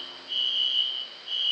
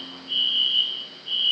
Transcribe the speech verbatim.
(no speech)